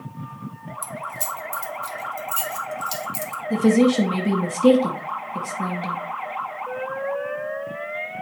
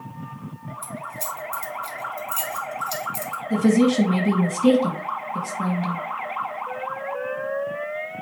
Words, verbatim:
"The physician may be mistaken," exclaimed I.